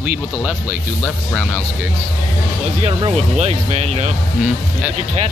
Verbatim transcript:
Lead with the left leg, do left roundhouse kicks. Well, you gotta remember with legs, man, you know. Mm-hmm. You can catch